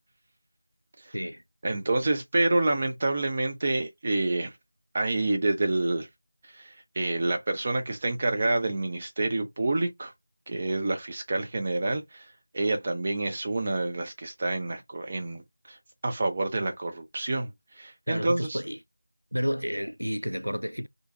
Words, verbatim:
Entonces, pero lamentablemente eh, hay desde el, eh, la persona que está encargada del Ministerio Público, que es la fiscal general, ella también es una de las que está en, la co- en a favor de la corrupción. Entonces,